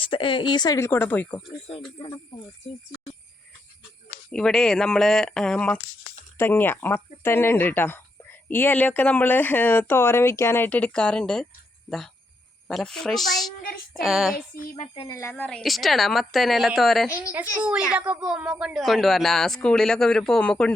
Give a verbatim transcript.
ഈ സൈഡിൽ കൂടെ പോയിക്കോ. ഇവിടെ നമ്മൾ മത്തങ്ങ മത്തന്നെ ഉണ്ട് കേട്ടോ. ഈ ഇലയൊക്കെ നമ്മൾ തോരൻ വയ്ക്കാനായിട്ട് എടുക്കാറുണ്ട്. ഇതാ നല്ല ഫ്രഷ് ഇഷ്ടമാണ് മത്തനില തോരൻ. കൊണ്ടുപോകാൻ ആ സ്കൂളിലൊക്കെ ഇവർ പോകുമ്പോൾ കൊണ്ട്